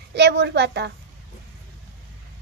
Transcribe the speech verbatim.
লেবুর পাতা।